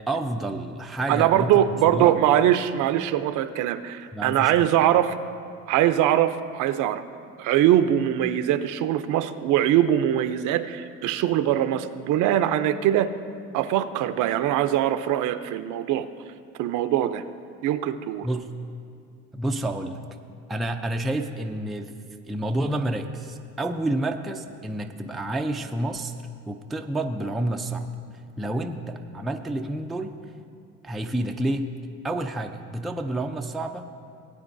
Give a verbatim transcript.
افضل انا حاجه ممكن برضو توصل برضو لها. معلش معلش مقاطعة كلام. لا انا مفيش عايز مشكله. اعرف عايز اعرف عايز اعرف عيوب ومميزات الشغل في مصر وعيوب ومميزات الشغل بره مصر، بناء على كده افكر بقى. يعني انا عايز اعرف رأيك في الموضوع في الموضوع ده، يمكن تقول. بص بص هقول لك، انا انا شايف ان في الموضوع ده مراكز. اول مركز انك تبقى عايش في مصر وبتقبض بالعمله الصعبه. لو انت عملت الاتنين دول هيفيدك. ليه؟ اول حاجه بتقبض بالعمله الصعبه،